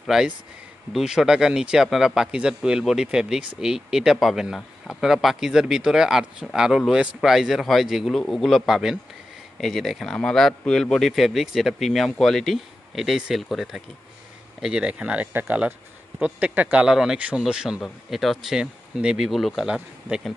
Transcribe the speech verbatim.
Price দুইশো টাকার নিচে আপনারা পাকিজার টুয়েলভ বডি ফেব্রিক্স এই এটা পাবেন না। আপনারা পাকিজার ভিতরে আর আরও লোয়েস্ট প্রাইজের হয় যেগুলো ওগুলো পাবেন। এই যে দেখেন আমরা টুয়েলভ বডি ফেব্রিক্স যেটা প্রিমিয়াম কোয়ালিটি এটাই সেল করে থাকি। এই যে দেখেন আরেকটা কালার, প্রত্যেকটা কালার অনেক সুন্দর সুন্দর। এটা হচ্ছে নেভি ব্লু কালার, দেখেন